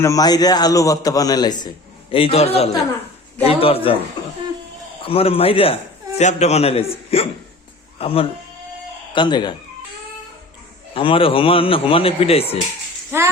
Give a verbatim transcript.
মাইরে আলু ভর্তা বানাই লাইছে এই দরজাল এই দরজাল আমার মাইরা চ্যাপটা বানাই লাইছে আমার কান্দে গা আমার হোমান হোমানে পিটাইছে।